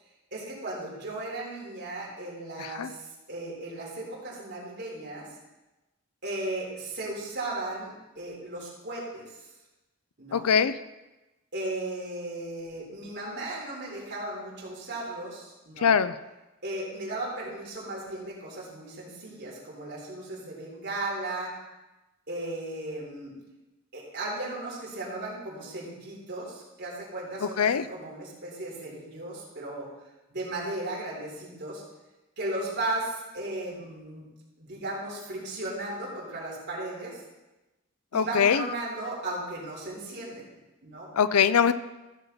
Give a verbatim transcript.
Es que cuando yo era niña, en Ajá. las, eh, en las épocas navideñas, eh, se usaban, eh, los cohetes, ¿no? Okey. Eh, mi mamá no me dejaba mucho usarlos, ¿no? Claro. Eh, me daba permiso más bien de cosas muy sencillas, como las luces de bengala, em, eh, habían unos que se llamaban como cerillitos, que haz de cuenta son así Okey. como una especie de cerillos, pero de madera, grandecitos, que los vas, em, digamos, friccionando contra las paredes y van Okey. tronando, aunque no se encienden, ¿no? Okey, no me